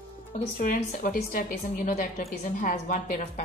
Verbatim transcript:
Okay students, what is trapezium? You know that trapezium has one pair of